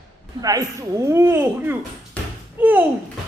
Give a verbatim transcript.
나이스. 오, 흑유. 오.